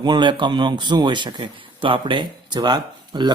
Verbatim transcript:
ગુણનો એકમ શું હોઈ શકે? તો આપણે જવાબ